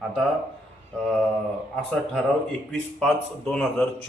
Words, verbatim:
आता असा ठराव एकवीस पाच दोन हजार